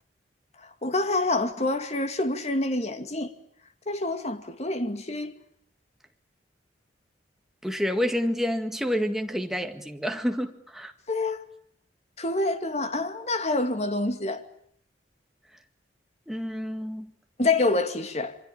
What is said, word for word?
我刚才想说是是不是那个眼镜，但是我想不对，你去不是，卫生间去卫生间可以戴眼镜的。除非对吧？啊，那还有什么东西？嗯，你再给我个提示。